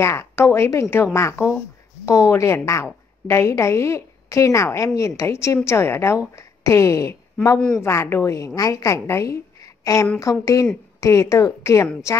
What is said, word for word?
Dạ, câu ấy bình thường mà cô. Cô liền bảo, đấy đấy, khi nào em nhìn thấy chim trời ở đâu thì mông và đùi ngay cạnh đấy. Em không tin thì tự kiểm tra.